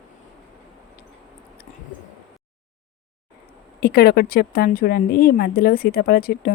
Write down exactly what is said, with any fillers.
ఇక్కడ ఒకటి చెప్తాను చూడండి. ఈ మధ్యలో సీతాఫల చెట్టు